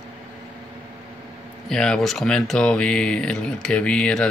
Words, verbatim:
Ya vos comento, vi el que vi era